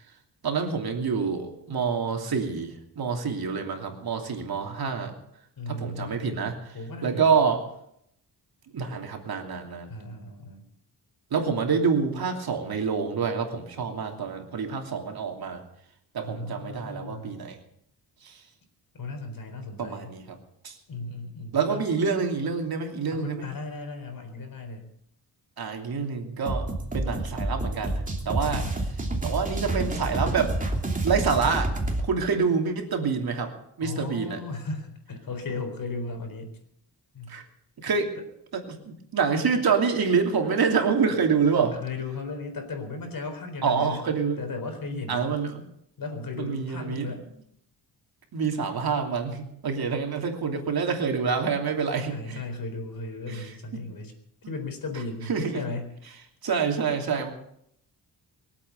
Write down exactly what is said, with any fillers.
ตอนนั้นผมยังอยู่มสี่มสี่อยู่เลยมั้งครับมสี่มห้าถ้าผมจำไม่ผิดนะแล้วก็นานนะครับนานนานนานแล้วผมมาได้ดูภาคสองในโรงด้วยแล้วผมชอบมากตอนนั้นพอดีภาคสองมันออกมาแต่ผมจำไม่ได้แล้วว่าปีไหนโอ้น่าสนใจน่าสนใจประมาณนี้ครับแล้วก็มีอีกเรื่องนึงอีกเรื่องนึงได้ไหมอีกเรื่องนึงได้ไหมได้ได้ได้ได้อีกเรื่องได้เลยอ่าอีกเรื่องนึงก็เป็นหนังสายลับเหมือนกันแต่ว่าแต่ว่านี่จะเป็นสายลับแบบไร้สาระคุณเคยดูมิสเตอร์บีนไหมครับมิสเตอร์บีนนะโอเคผมเคยดูมาวันนี้เคยหนังชื่อจอห์นนี่อิงลิชผมไม่แน่ใจว่าคุณเคยดูหรือเปล่าเคยดูครับเรื่องนี้แต่แต่ผมไม่มั่นใจว่าภาคยังไงอ๋อเคยดูแต่แต่ว่าเคยเห็นอ่ามันแล้วผมเคยดูมีมีมีสามภาคมั้งโอเคถ้างั้นถ้าคุณคุณน่าจะเคยดูแล้วเพราะงั้นไม่เป็นไรใช่เคยดูเคยดูเรื่องจอห์นนี่อิงลิชที่เป็นมิสเตอร์บีนใช่ไหมใช่ใช่ใช่